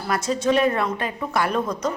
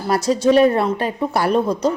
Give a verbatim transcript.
মাছের ঝোলের রঙটা একটু কালো হতো,